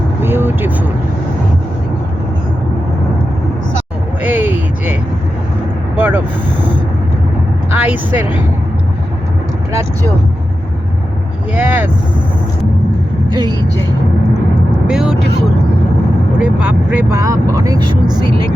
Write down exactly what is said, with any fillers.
Beautiful. এই যে বরফ, আইসের রাজ্য। ইয়েস, এই যে বিউটিফুল। ওরে বাপরে বাপ, অনেক শুনছি।